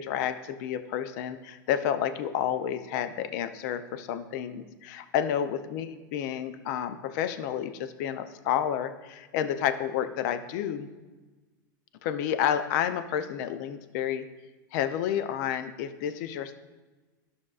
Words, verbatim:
drag to be a person that felt like you always had the answer for some things. I know with me being um, professionally, just being a scholar and the type of work that I do, for me, I, I'm a person that leans very heavily on if this is your